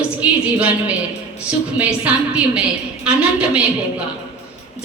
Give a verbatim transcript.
उसके जीवन में सुख में, शांति में, आनंद में होगा।